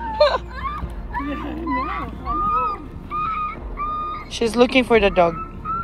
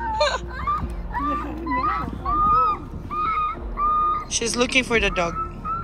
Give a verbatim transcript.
Yeah, I know, I know. She's looking for the dog.